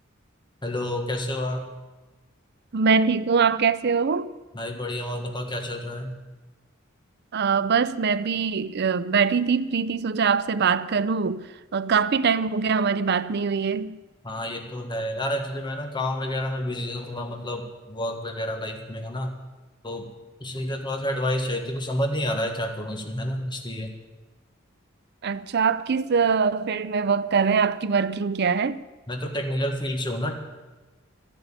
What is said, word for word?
Hello, कैसे हो आप? मैं ठीक हूँ। आप कैसे हो? मैं भी बढ़िया हूँ। और बताओ क्या चल रहा है? अ, बस मैं भी अ, बैठी थी, फ्री थी, सोचा आपसे बात कर लूँ। अ, काफी टाइम हो गया, हमारी बात नहीं हुई है। हाँ, ये तो है यार। एक्चुअली मैं ना काम वगैरह में बिजी हूँ थोड़ा, मतलब वर्क वगैरह लाइफ में, है ना। तो इसी का थोड़ा सा एडवाइस चाहिए थी, कुछ समझ नहीं आ रहा है क्या करूँ इसमें, है ना, इसलिए। अच्छा, आप किस फील्ड में वर्क कर रहे हैं? आपकी वर्किंग क्या है? मैं तो टेक्निकल फील्ड से हूँ ना।